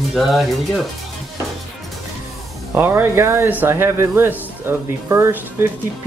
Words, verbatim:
And uh, here we go. Alright guys, I have a list of the first fifty